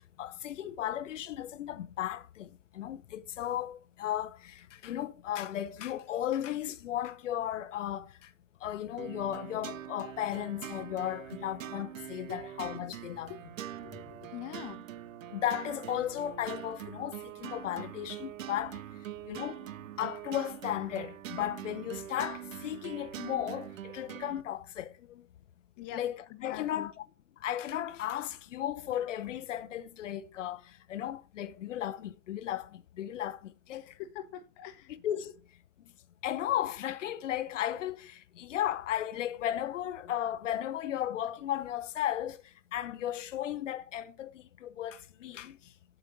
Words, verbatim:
Uh, seeking validation isn't a bad thing. You know, it's a uh, you know uh, like you always want your uh, uh, you know your your uh, parents or your loved one to say that how much they love you. Yeah. That is also a type of, you know seeking a validation, but you know up to a standard. But when you start seeking it more, it will become toxic. Yep, Like i cannot exactly. i cannot ask you for every sentence, like, uh, you know like, do you love me, do you love me, do you love me, like, it is enough, right? Like, I will, yeah, I like, whenever uh, whenever you're working on yourself and you're showing that empathy towards me,